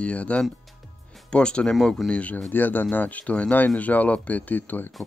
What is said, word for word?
jedan. Pošto ne mogu niže od jedan naći, to je najniže, ali opet i to je ko